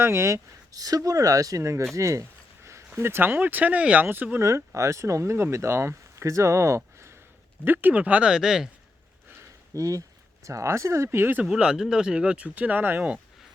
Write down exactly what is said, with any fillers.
영양의 수분을 알 수 있는 거지, 근데 작물 체내의 양수분을 알 수는 없는 겁니다. 그저 느낌을 받아야 돼. 이, 자, 아시다시피 여기서 물을 안 준다고 해서 얘가 죽진 않아요.